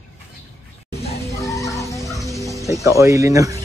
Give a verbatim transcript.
Ay, ka-oily na.